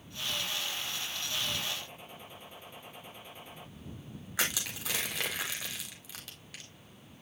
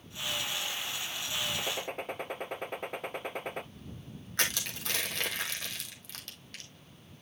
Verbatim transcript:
(no speech)